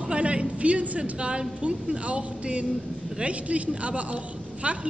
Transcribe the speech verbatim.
weil er in vielen zentralen Punkten auch den rechtlichen, aber auch fachlichen